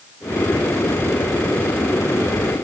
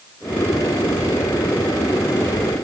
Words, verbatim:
(no speech)